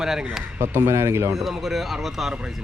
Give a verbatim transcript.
പത്തൊമ്പതിനായിരം kilometre നമുക്കൊരു അറുപത്താറ് price